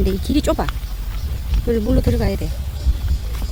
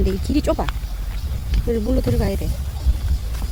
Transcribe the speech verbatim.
근데 이 길이 좁아. 그래서 물로 들어가야 돼.